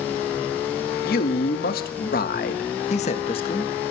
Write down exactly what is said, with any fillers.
"You must ride," he said briskly.